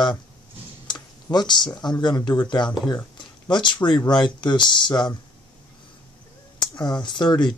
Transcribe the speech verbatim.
Uh, let's, I'm going to do it down here. Let's rewrite this um, uh, thirty